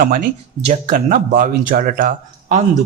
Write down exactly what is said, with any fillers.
కష్టమని జక్కన్న భావించాడట. అందు